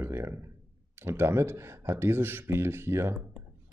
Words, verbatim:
wählen. Und damit hat dieses Spiel hier